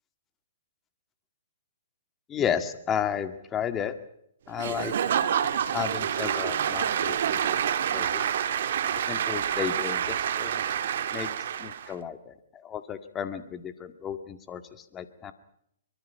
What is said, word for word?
Yes, I've tried it. I like adding several small flavors. The simple flavor just uh, makes me feel lighter. I also experiment with different protein sources like hemp